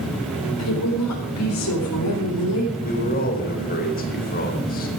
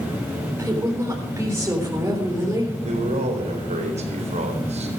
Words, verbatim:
It will not be so forever, will it? We were all going to pray to you, frogs.